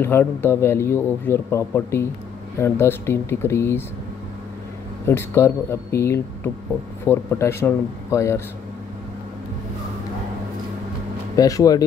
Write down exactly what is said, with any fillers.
hurt the value of your property and thus decrease its curb appeal to for potential buyers. Pashu